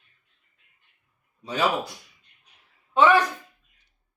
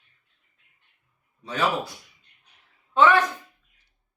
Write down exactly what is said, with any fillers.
No ja boks. Oraz